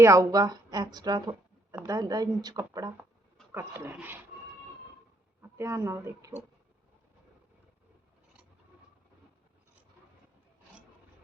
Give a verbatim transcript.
ਇਹ ਆਊਗਾ ਐਕਸਟਰਾ ਅੱਧਾ ਅੱਧਾ ਇੰਚ ਕੱਪੜਾ ਕੱਟ ਲੈਣਾ। ਧਿਆਨ ਨਾਲ ਦੇਖਿਓ।